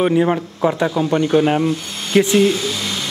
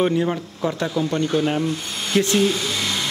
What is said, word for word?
निर्माणकर्ता कम्पनीको नाम केसी